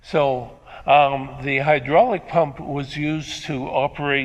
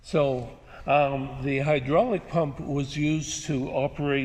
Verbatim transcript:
So um, the hydraulic pump was used to operate